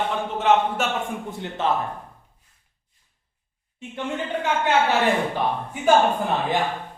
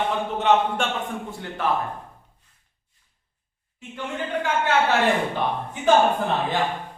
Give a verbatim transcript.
पंतोग्राफ सीधा प्रश्न पूछ लेता है कि कम्युटेटर का क्या कार्य होता है, सीधा प्रश्न आ गया।